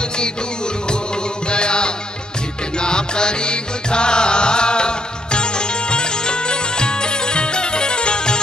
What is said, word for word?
दूर हो गया, जितना करीब था